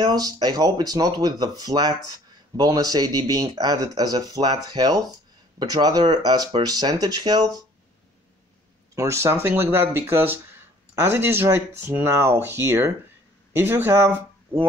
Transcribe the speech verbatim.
else. I hope it's not with the flat bonus A D being added as a flat health, but rather as percentage health or something like that, because as it is right now here, if you have